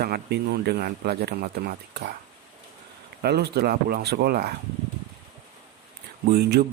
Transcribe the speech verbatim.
sangat bingung dengan pelajaran matematika. Lalu setelah pulang sekolah, Bu Inju